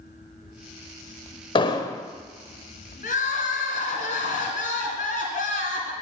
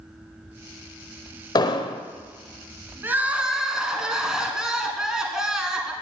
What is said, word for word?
(no speech)